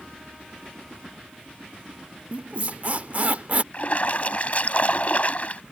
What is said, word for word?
(no speech)